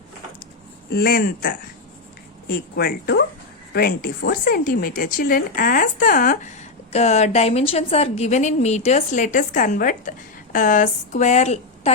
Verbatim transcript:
length equal to twenty-four centimeter. Children, as the uh, dimensions are given in meters, let us convert uh, square